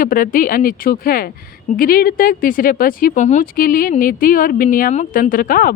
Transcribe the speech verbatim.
के प्रति अनिच्छुक है। ग्रिड तक तीसरे पक्ष की पहुंच के लिए नीति और विनियामक तंत्र का